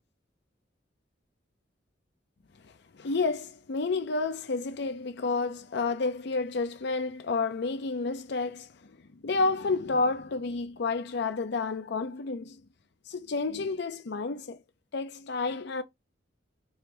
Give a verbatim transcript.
Yes, many girls hesitate because uh, they fear judgment or making mistakes. They are often taught to be quiet rather than confidence. So, changing this mindset takes time and